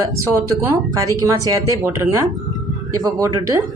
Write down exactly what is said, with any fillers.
சோத்துக்கும் கறிக்குமா சேர்த்தே போட்டுருங்க. இப்போ போட்டுட்டு